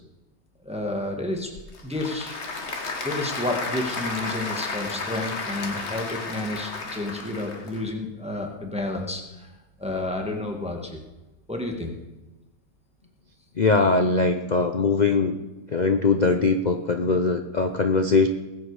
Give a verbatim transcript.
Uh, that is gives that is what gives me music its kind of strength and help it manage things without losing uh, the balance. Uh, I don't know about you. What do you think? Yeah, like uh, moving into the deeper conversa- uh, conversation.